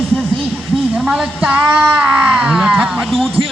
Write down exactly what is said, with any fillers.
เสียสีบีกันมาแล้วจ้าเอาละครับมาดูที่